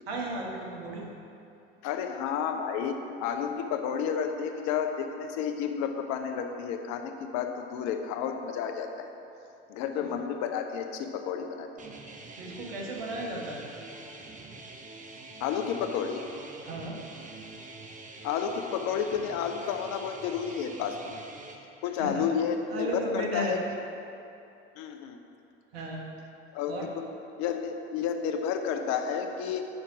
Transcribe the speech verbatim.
खाए हैं आलू की पकौड़ी? अरे हाँ भाई, आलू की पकौड़ी अगर देख जाओ, देखने से ही जीभ लपलपाने लगती है। खाने की बात तो दूर है, खाओ तो मजा आ जाता है। घर पे मम्मी बनाती है, अच्छी पकौड़ी बनाती है। तो इसको कैसे बनाया जाता है? आलू की पकौड़ी। हाँ हाँ। आलू की पकौड़ी के लिए आलू का होना बहुत जरूरी है पास में। कुछ आलू ये आलू निर्भर तो मैदा करता है है। कि हम्म हम्म हाँ। और और देखो, यह यह निर्भर करता है कि